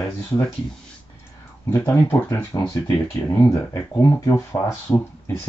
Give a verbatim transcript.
Isso daqui. Um detalhe importante que eu não citei aqui ainda é como que eu faço esse